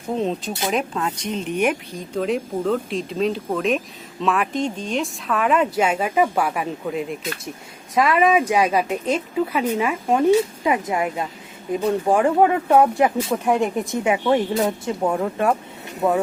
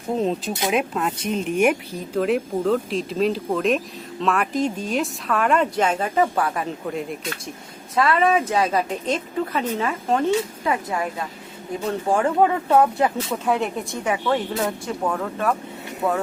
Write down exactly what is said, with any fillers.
খুব উঁচু করে পাঁচিল দিয়ে ভিতরে পুরো ট্রিটমেন্ট করে মাটি দিয়ে সারা জায়গাটা বাগান করে রেখেছি। সারা জায়গাটা একটুখানি নয়, অনেকটা জায়গা। এবং বড় বড় টব যখন কোথায় রেখেছি দেখো, এগুলো হচ্ছে বড় টব। বড়